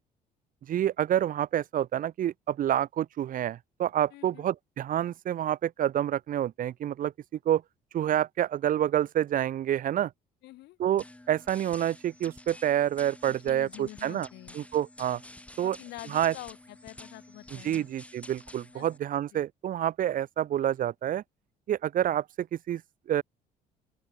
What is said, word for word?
जी, अगर वहाँ पे ऐसा होता है ना कि अब लाखों चूहे हैं, तो हुँ, आपको हुँ। बहुत ध्यान से वहाँ पे कदम रखने होते हैं कि मतलब किसी को चूहे आपके अगल-बगल से जाएँगे, है ना? हुँ, हुँ। तो ऐसा नहीं होना चाहिए कि उसपे पैर-वैर पड़ जाए या कुछ, है ना? अरे! उनको हाँ, तो काफ़ी नाज़ुक हाँ सा होता है पैर वरना तो बच जी, जाएगा। जी, जी, बिल्कुल, बहुत ध्यान से तो वहाँ पे ऐसा बोला जाता है कि अगर आपसे किसी स अ